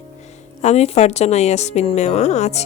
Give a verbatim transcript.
আমি ফারজানা ইয়াসমিন মেওয়া আছি